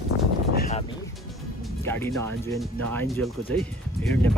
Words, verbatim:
हामी गाडी नआइन्जेल नआइन्जेलको चाहिँ भिड नेपाल